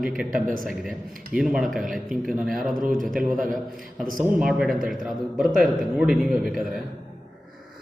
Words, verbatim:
ನನಗೆ ಕೆಟ್ಟ ಅಭ್ಯಾಸ ಆಗಿದೆ, ಏನು ಮಾಡೋಕ್ಕಾಗಲ್ಲ. ಐ ಥಿಂಕ್ ನಾನು ಯಾರಾದರೂ ಜೊತೆಲಿ ಹೋದಾಗ ಅದು ಸೌಂಡ್ ಮಾಡಬೇಡಿ ಅಂತ ಹೇಳ್ತಾರೆ, ಅದು ಬರ್ತಾ ಇರುತ್ತೆ ನೋಡಿ ನೀವೇ ಬೇಕಾದರೆ.